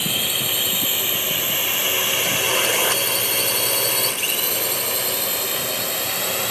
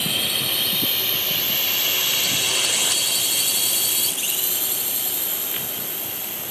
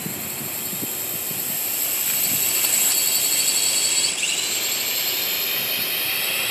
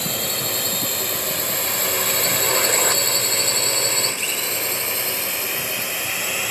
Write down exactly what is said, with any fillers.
(no speech)